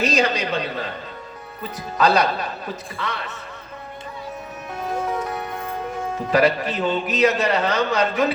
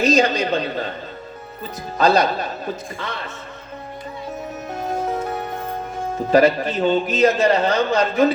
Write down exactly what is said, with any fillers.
ही हमें बनना है, कुछ अलग, कुछ खास। तो तरक्की होगी अगर हम अर्जुन